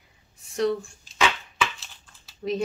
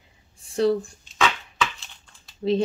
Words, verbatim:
So we